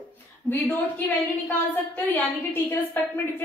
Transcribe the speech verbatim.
V dot की value निकाल सकते हो, यानी कि टी के रेस्पेक्ट में